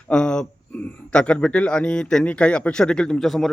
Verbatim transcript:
ताकद भेटेल आणि त्यांनी काही अपेक्षा देखील तुमच्यासमोर